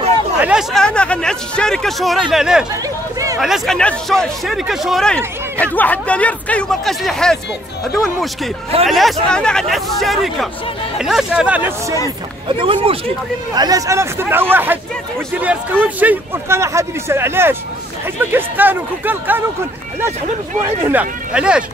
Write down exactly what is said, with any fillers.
علاش انا غنعس في الشركه شهرين؟ علاش علاش غنعس في الشركه شهرين؟ حيت واحد دار رزقي وما بقاش لي حاسبه، هذا هو المشكل. علاش انا غنعس في الشركه؟ علاش انا غنعس في الشركه؟ هذا هو المشكل. علاش انا نخدم مع واحد ويدير لي رزقي ويمشي ونبقى حاضر لي؟ علاش؟ حيت ما كاينش قانون. كون كان القانون كون علاش حنا مجموعين هنا؟ علاش؟